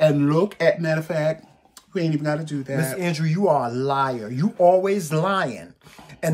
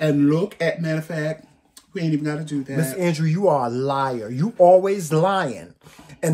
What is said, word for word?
and look at, matter of fact, we ain't even got to do that. Miss Andrew, you are a liar. You always lying. And